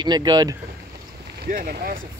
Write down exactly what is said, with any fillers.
Eating it good. Yeah, and I'm massive.